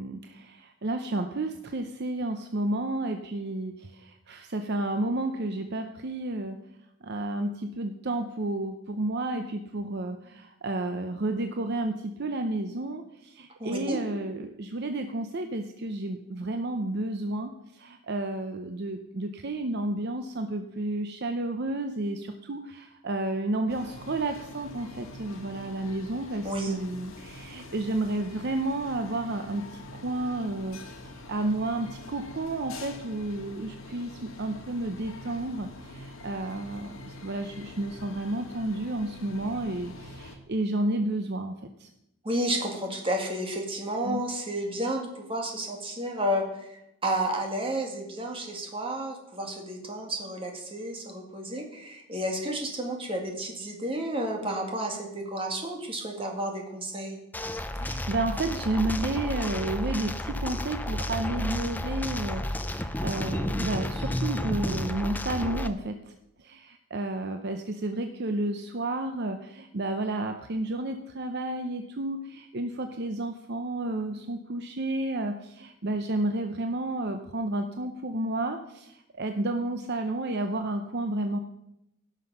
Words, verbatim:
Là, je suis un peu stressée en ce moment et puis ça fait un moment que j'ai pas pris, heu, un petit peu de temps pour pour moi et puis pour, heu heu, redécorer un petit peu la maison et Oui, heu, je voulais des conseils parce que j'ai vraiment besoin, heu, de de créer une ambiance un peu plus chaleureuse et surtout, heu, une ambiance relaxante en fait, heu, voilà à la maison parce que oui, j'aimerais vraiment avoir un un petit coin, heu, à moi, un petit cocon en fait où je puisse un peu me détendre, heu, parce que voilà, je je me sens vraiment tendue en ce moment et et j'en ai besoin en fait. oui, je comprends tout à fait. Effectivement, Mmh. c'est bien de pouvoir se sentir, heu, à à l'aise et bien chez soi, de pouvoir se détendre, se relaxer, se reposer. Et est-ce que justement tu as des petites idées, heu, par rapport à cette décoration ou tu souhaites avoir des conseils? Ben, en fait, j'aimerais, heu, ouais, des petits conseils pour améliorer, heu heu, bah, surtout, heu, mon salon, en fait. Heu, parce que c'est vrai que le soir, heu, bah, voilà, après une journée de travail et tout, une fois que les enfants, heu, sont couchés, heu, bah, j'aimerais vraiment, heu, prendre un temps pour moi, être dans mon salon et avoir un coin vraiment.